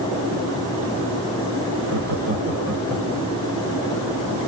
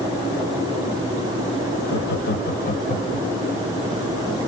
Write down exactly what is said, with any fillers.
(no speech)